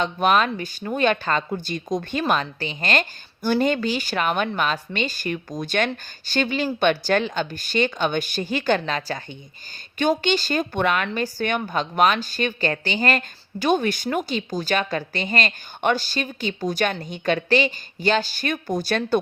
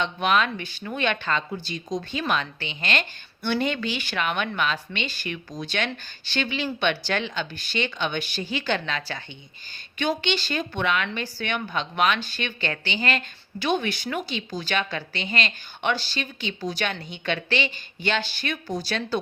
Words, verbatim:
भगवान विष्णु या ठाकुर जी को भी मानते हैं, उन्हें भी श्रावण मास में शिव पूजन, शिवलिंग पर जल अभिषेक अवश्य ही करना चाहिए, क्योंकि शिव पुराण में स्वयं भगवान शिव कहते हैं, जो विष्णु की पूजा करते हैं और शिव की पूजा नहीं करते या शिव पूजन तो